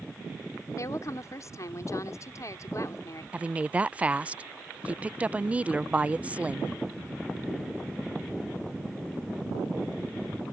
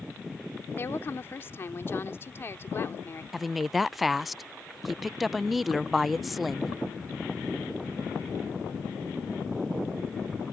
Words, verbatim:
There will come a first time when John is too tired to go out with Mary. Having made that fast, he picked up a needler by its sling.